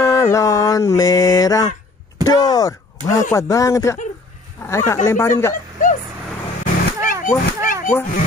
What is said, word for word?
balon merah. Dor. Wah, kuat banget, Kak. Ayo, Kak, lemparin, Kak. Wah, wah.